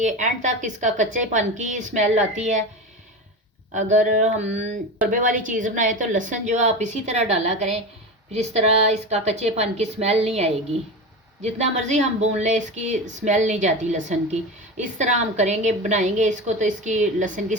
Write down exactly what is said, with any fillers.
ये एंड तक इसका कच्चेपन की स्मेल आती है। अगर हम शोरबे वाली चीज़ बनाएं तो लहसुन जो आप इसी तरह डाला करें, फिर इस तरह इसका कच्चेपन की स्मेल नहीं आएगी। जितना मर्ज़ी हम भून लें इसकी स्मेल नहीं जाती लहसुन की। इस तरह हम करेंगे बनाएंगे इसको तो इसकी लहसुन की